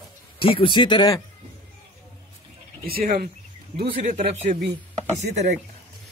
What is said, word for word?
ठीक उसी तरह इसे हम दूसरी तरफ से भी इसी तरह